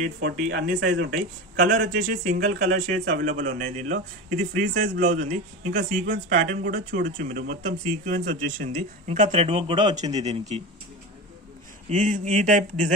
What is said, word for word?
Eight forty అన్ని size ఉంటాయి. Colour వచ్చేసి సింగిల్ కలర్ షేడ్స్ అవైలబుల్ ఉన్నాయి దీనిలో. ఇది ఫ్రీ సైజ్ బ్లౌజ్ ఉంది. ఇంకా సీక్వెన్స్ ప్యాటర్న్ కూడా చూడొచ్చు మీరు, మొత్తం సీక్వెన్స్ వచ్చేసింది. ఇంకా థ్రెడ్ వర్క్ కూడా వచ్చింది దీనికి. ఈ ఈ టైప్ డిజైన్